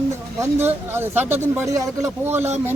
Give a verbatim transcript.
வந்து அது சட்டத்தின்படி அதுக்குள்ள போகலாம்.